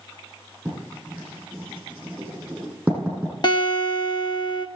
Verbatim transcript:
(no speech)